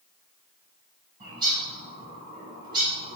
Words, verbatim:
(no speech)